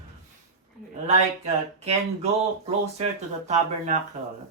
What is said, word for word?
like uh, can go closer to the tabernacle.